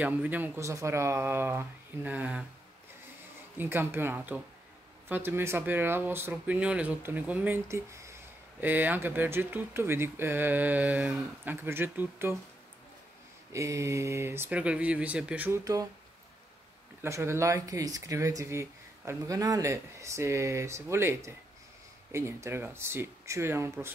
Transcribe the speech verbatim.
Vediamo cosa farà in, in campionato. Fatemi sapere la vostra opinione sotto nei commenti. E anche per oggi è tutto. Vedi, eh, anche per oggi è tutto. E spero che il video vi sia piaciuto. Lasciate like, iscrivetevi al mio canale se, se volete. E niente ragazzi, ci vediamo al prossimo.